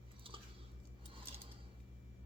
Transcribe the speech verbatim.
(no speech)